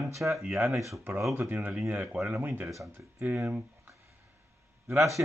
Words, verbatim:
y Ana y sus productos tienen una línea de acuarelas muy interesante. Eh, gracias.